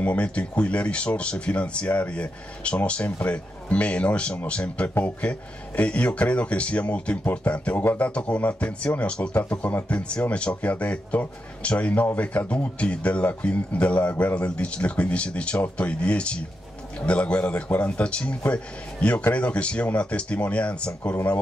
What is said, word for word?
Un momento in cui le risorse finanziarie sono sempre meno e sono sempre poche, e io credo che sia molto importante. Ho guardato con attenzione, ho ascoltato con attenzione ciò che ha detto, cioè i nove caduti della, della guerra del, del quindici diciotto, i dieci della guerra del quarantacinque. Io credo che sia una testimonianza ancora una volta